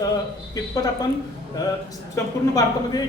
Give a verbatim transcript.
कितपत आपण संपूर्ण भारतामध्ये